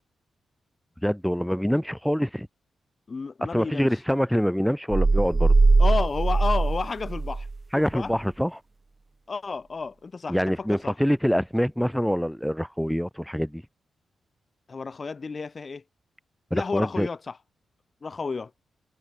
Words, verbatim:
بجد والله ما بينامش خالص؟ م- ما اصل ما فيش غير بينامش. السمك اللي ما بينامش، ولا بيقعد برضه؟ اه هو اه هو حاجه في البحر. حاجه في صح. البحر صح. اه اه انت صح، انت يعني بتفكر من صح. فصيله الاسماك مثلا، ولا الرخويات والحاجات دي؟ هو الرخويات دي اللي هي فيها ايه؟ لا هو رخويات زي. رخويات صح. رخويات.